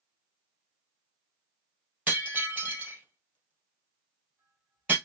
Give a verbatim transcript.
(no speech)